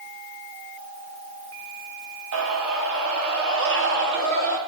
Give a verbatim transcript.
(no speech)